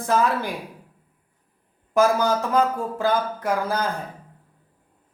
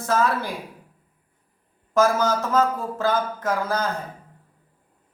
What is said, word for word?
संसार में परमात्मा को प्राप्त करना है